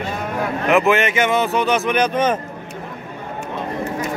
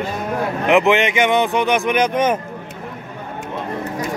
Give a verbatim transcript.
Bo'y aka, mana savdosi bo'lyaptimi?